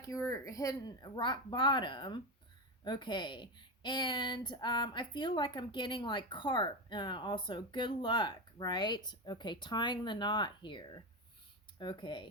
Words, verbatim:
you were hitting rock bottom. Okay. And um, I feel like I'm getting like carp uh, also. Good luck, right? Okay, tying the knot here. Okay.